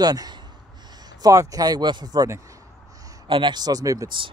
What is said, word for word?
done five K worth of running and exercise movements.